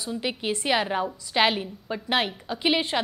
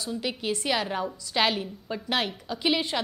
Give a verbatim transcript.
ते के C R राव, स्टॅलिन, पटनाईक, अखिलेश